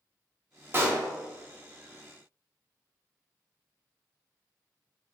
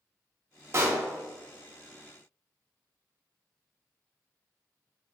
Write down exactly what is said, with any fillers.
(no speech)